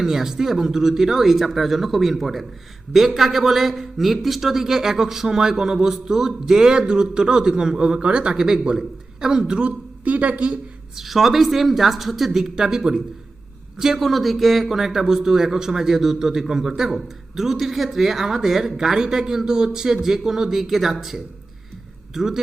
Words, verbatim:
নিয়ে আসছি এবং ধ্রুতিটাও এই চ্যাপ্টারের জন্য খুব ইম্পর্টেন্ট। বেগ কাকে বলে? নির্দিষ্ট দিকে একক সময় কোনো বস্তু যে দূরত্বটা অতিক্রম করে তাকে বেগ বলে। এবং ধ্রুতিটা কি? সবই সেম, জাস্ট হচ্ছে দিকটা বিপরীত। যে কোনো দিকে কোনো একটা বস্তু একক সময় যে দূরত্ব অতিক্রম করতে। দেখো ধ্রুতির ক্ষেত্রে আমাদের গাড়িটা কিন্তু হচ্ছে যে কোনো দিকে যাচ্ছে, ধ্রুতি